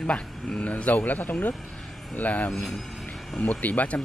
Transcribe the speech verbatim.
Bản dầu lát thoát trong nước là một tỷ ba trăm